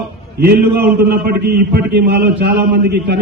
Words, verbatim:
ఏళ్లుగా ఉంటున్నప్పటికీ ఇప్పటికీ మాలో చాలా మందికి